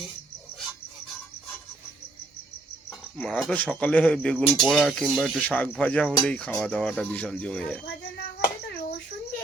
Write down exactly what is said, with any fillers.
মা তো সকালে হয় বেগুন পোড়া কিংবা একটু শাক ভাজা হলেই খাওয়া দাওয়াটা বিশাল জমে যায়।